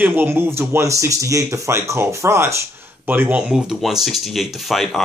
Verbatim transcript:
will move to one sixty-eight to fight Carl Froch, but he won't move to one sixty-eight to fight